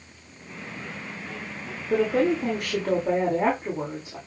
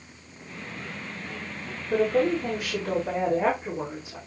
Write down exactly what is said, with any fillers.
But if anything should go bad afterwards,